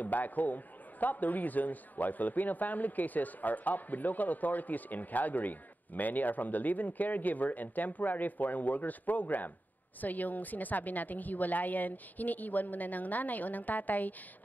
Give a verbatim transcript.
Back home, top the reasons why Filipino family cases are up with local authorities in Calgary. Many are from the live-in caregiver and temporary foreign workers program. So yung sinasabi nating hiwalayan, hiniiwan mo na ng nanay o ng tatay,